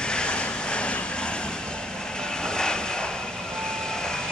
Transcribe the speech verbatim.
(no speech)